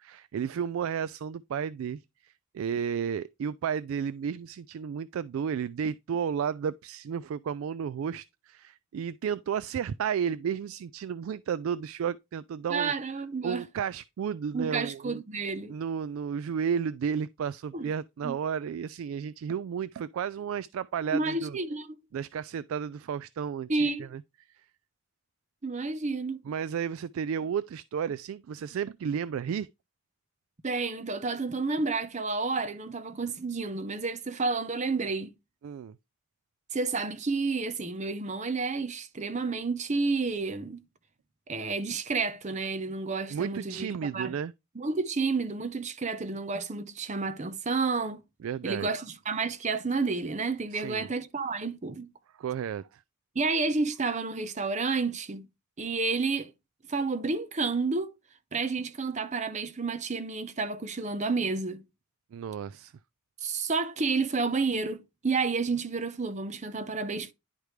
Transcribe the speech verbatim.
Ele filmou a reação do pai dele. É, e o pai dele, mesmo sentindo muita dor, ele deitou ao lado da piscina, foi com a mão no rosto e tentou acertar ele, mesmo sentindo muita dor do choque, tentou dar um, um cascudo, um né, cascudo um, dele. No, no joelho dele que passou perto na hora. E assim, a gente riu muito, foi quase uma estrapalhada do, das cacetadas do Faustão antiga, Sim. né? Imagino. Mas aí você teria outra história assim, que você sempre que lembra ri? Tenho, então eu tava tentando lembrar aquela hora e não tava conseguindo, mas aí você falando eu lembrei. Hum. Você sabe que, assim, meu irmão, ele é extremamente é, discreto, né? Ele não gosta muito, muito tímido, de chamar... né? Muito tímido, muito discreto. Ele não gosta muito de chamar atenção. Verdade. Ele gosta de ficar mais quieto na dele, né? Tem vergonha Sim. até de falar em público. Correto. E aí a gente estava num restaurante e ele falou brincando pra gente cantar parabéns pra uma tia minha que tava cochilando à mesa. Nossa. Só que ele foi ao banheiro. E aí a gente virou e falou, vamos cantar parabéns